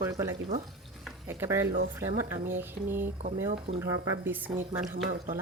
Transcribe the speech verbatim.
কৰিব লাগিব। একেবাৰে ল' ফ্লেমত আমি এইখিনি কমেও পোন্ধৰৰ পৰা বিছ মিনিটমান সময় উতলা